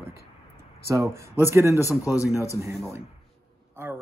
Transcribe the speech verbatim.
quick. So let's get into some closing notes and handling.